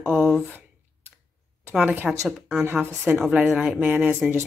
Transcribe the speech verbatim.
of tomato ketchup and half a cent of Lighter Than Life mayonnaise, and just